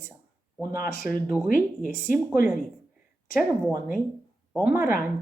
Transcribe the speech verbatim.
У нашої дуги є сім кольорів. Червоний, помаранчевий,